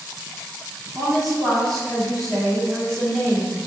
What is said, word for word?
On this spot, as you say, there is a name.